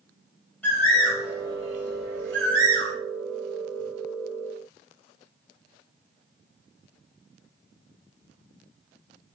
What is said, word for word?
(no speech)